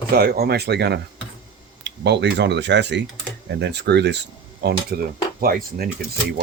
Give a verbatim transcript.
So I'm actually going to bolt these onto the chassis and then screw this onto the plates, and then you can see what